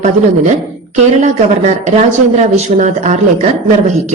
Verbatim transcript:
പതിനൊന്നിന് കേരള ഗവർണർ രാജേന്ദ്ര വിശ്വനാഥ് ആർലേക്കർ നിർവഹിക്കും.